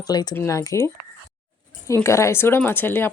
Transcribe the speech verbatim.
ఆకలి అవుతుంది నాకు. ఇంకా రైస్ కూడా మా చెల్లి